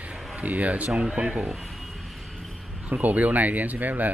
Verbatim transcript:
Thì uh, trong khuôn khổ khuôn khổ video này thì em xin phép là